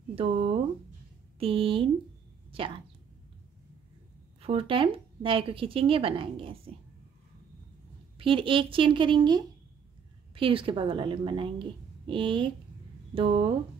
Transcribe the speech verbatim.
दो, तीन, चार। फोर टाइम धागे को खींचेंगे, बनाएंगे ऐसे, फिर एक चेन करेंगे, फिर उसके बगल वाले में बनाएंगे, एक, दो,